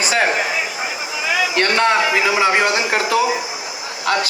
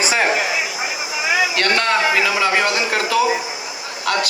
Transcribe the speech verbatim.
साहेब यांना विनम्र अभिवादन करतो। आज